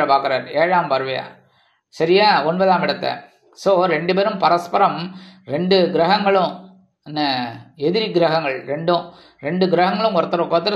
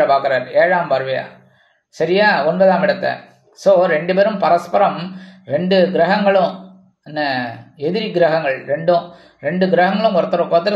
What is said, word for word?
பார்க்குறாரு, ஏழாம் பார்வையா, சரியா, ஒன்பதாம் இடத்தை. ஸோ ரெண்டு பேரும் பரஸ்பரம், ரெண்டு கிரகங்களும் என்ன எதிரி கிரகங்கள், ரெண்டும் ரெண்டு கிரகங்களும் ஒருத்தருக்கு ஒருத்தர்